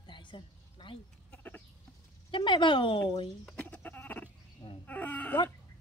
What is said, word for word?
Đại sơn này. Chấm mẹ bồi. What?